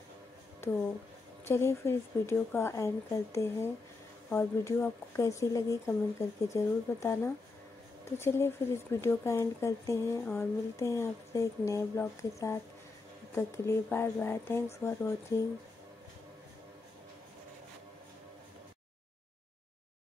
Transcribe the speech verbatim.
तो चलिए फिर इस वीडियो का एंड करते हैं, और वीडियो आपको कैसी लगी कमेंट करके ज़रूर बताना। तो चलिए फिर इस वीडियो का एंड करते हैं और मिलते हैं आपसे एक नए ब्लॉग के साथ। तब तक के लिए bye bye, thanks for watching.